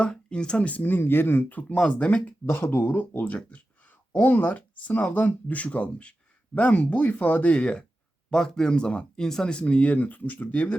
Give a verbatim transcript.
insan isminin yerini tutmaz demek daha doğru olacaktır. Onlar sınavdan düşük almış. Ben bu ifadeye baktığım zaman insan isminin yerini tutmuştur diyebilirim.